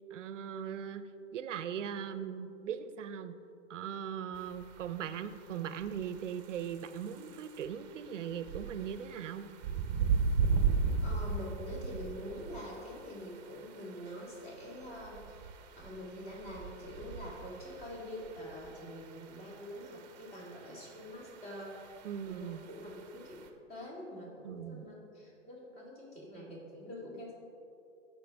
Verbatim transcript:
Ờ, với lại, ờ, biết sao hông? Ờ, còn bạn còn bạn thì thì thì bạn muốn phát triển cái nghề nghiệp của mình như thế nào? Ờ, mình á thì mình muốn là cái nghề nghiệp của mình nó sẽ, ơ ờ, mình thì đang làm, kiểu là, project coordinator thì mình đang muốn học cái bằng gọi là Scrum Master, thì nó Ừm. cũng là một cái, kiểu, quốc tế mà cũng, ơ, Ừm. nó có cái chứng chỉ làm việc chuyển lương cũng cao.